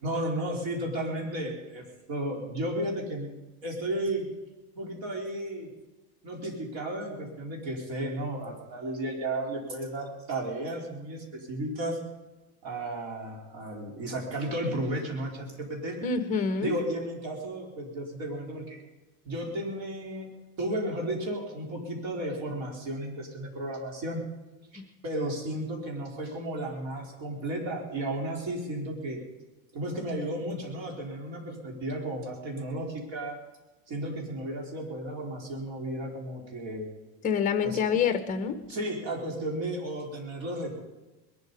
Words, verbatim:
No, no, no, sí, totalmente. Esto, yo fíjate que estoy un poquito ahí notificado en cuestión de que sé, ¿no? Al final del día ya le puedes dar tareas muy específicas a, a- y sacar todo el provecho, ¿no? A ChatGPT. Ujú. Digo, y en mi caso, pues yo sí te comento porque yo tené- tuve, mejor dicho, un poquito de formación en cuestión de programación, pero siento que no fue como la más completa y aún así siento que, pues que me ayudó mucho, ¿no? A tener una perspectiva como más tecnológica. Siento que si no hubiera sido por esa formación no hubiera como que, Tener la mente pues abierta, ¿no? sí, a cuestión de o tener los recursos